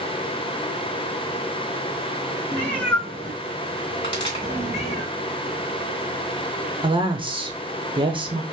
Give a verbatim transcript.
Alas, yes,